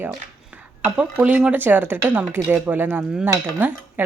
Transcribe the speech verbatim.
ആവും. അപ്പോൾ പുളിയും കൂടെ ചേർത്തിട്ട് നമുക്ക് ഇതേപോലെ നന്നായിട്ടൊന്ന്